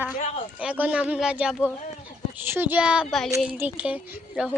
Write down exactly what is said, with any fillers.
এখন আমরা যাব সোজা বাড়ির দিকে।